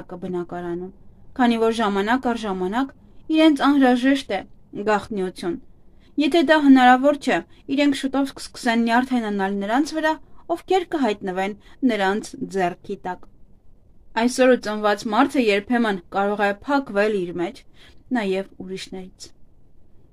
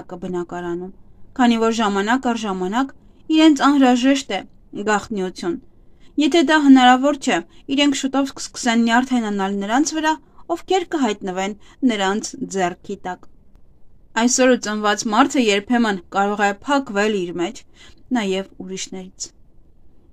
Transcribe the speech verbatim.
բնակարանում, քանի որ ժամանակ առ ժամանակ իրենց անհրաժեշտ է գաղտնիություն։ Եթե դա հնարավոր չէ, իրենք շուտով կսկսեն նյարդայնանալ նրանց վրա, ովքեր կհայտնվեն նրանց ձեռքի տակ։ Այսօր ծնված մարդը երբեմն կարող է փակվել իր մեջ նաև ուրիշներից։